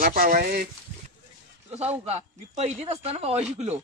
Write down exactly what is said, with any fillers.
पावाय तुला सांगू का, मी पहिलीत असताना पावा शिकलो.